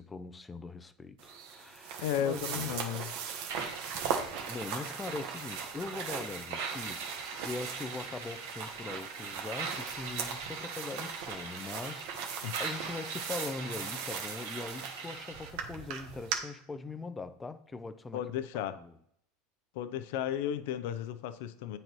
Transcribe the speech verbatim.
pronunciando a respeito. É, eu também não. Bem, mas cara, é o seguinte, eu vou dar uma olhada no filme e acho que eu vou acabar optando por outro lugar, porque só pra pegar um sono, mas a gente vai se falando aí, tá bom? E aí, se tu achar qualquer coisa aí interessante, pode me mandar, tá? Que eu vou adicionar Pode aqui deixar. Pode deixar, eu entendo, às vezes eu faço isso também.